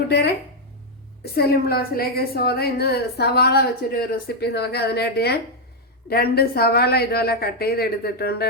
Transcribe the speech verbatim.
കൂട്ടുകാരെ, സലീം ബ്ലോഗ്സിലേക്ക് സ്വാഗതം. ഇന്ന് സവാള വെച്ചൊരു റെസിപ്പി നോക്കാം. അതിനായിട്ട് ഞാൻ രണ്ട് സവാള ഇതുപോലെ കട്ട് ചെയ്തെടുത്തിട്ടുണ്ട്.